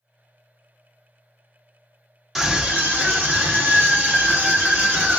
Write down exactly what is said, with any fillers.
(no speech)